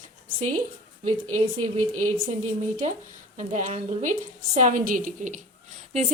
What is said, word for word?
C with A C with eight centimeter and the angle with seventy degree. This